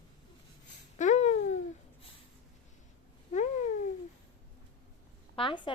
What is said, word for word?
Mm. Mm. Bye,